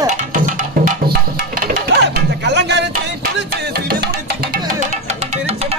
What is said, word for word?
கல்லங்காரத்தை குறிச்சு